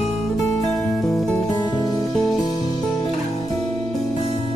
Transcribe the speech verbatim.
(no speech)